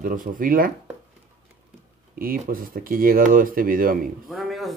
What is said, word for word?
Drosophila. Y pues hasta aquí ha llegado este video, amigos. Bueno, amigos.